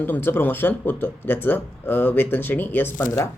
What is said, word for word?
तुमचं प्रमोशन होतं, ज्याचं वेतन श्रेणी एस पंधरा